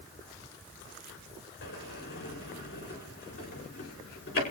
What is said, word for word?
(no speech)